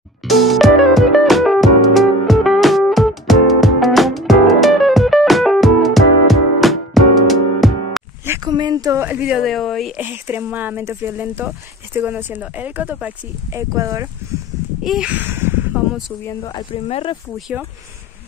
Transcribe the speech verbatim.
Les comento, el video de hoy es extremadamente friolento. Estoy conociendo el Cotopaxi, Ecuador, y vamos subiendo al primer refugio.